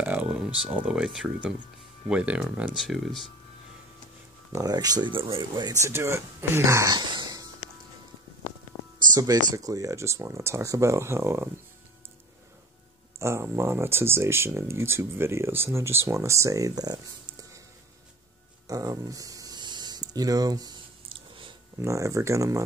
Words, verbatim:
albums all the way through the way they were meant to is not actually the right way to do it. So basically, I just want to talk about how um, uh, monetization in YouTube videos, and I just want to say that, um, you know, I'm not ever gonna monetize.